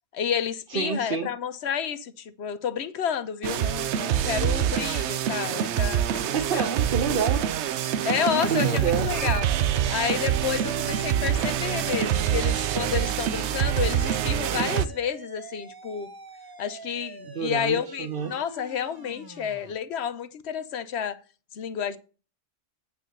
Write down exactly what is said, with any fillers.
E ele espirra, sim, sim. É pra mostrar isso, tipo, eu tô brincando, viu? Não quero brilho, cara. Que legal. É, nossa, eu achei muito legal. Aí depois eu comecei a perceber mesmo, que eles, quando eles estão brincando, eles espirram várias vezes, assim, tipo, acho que... Durante, e aí eu vi, né? Nossa, realmente é legal, muito interessante as linguagens